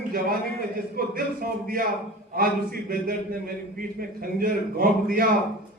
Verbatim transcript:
जवानी में जिसको दिल सौंप दिया, आज उसी बेदर्द ने मेरी पीठ में खंजर घोंप दिया।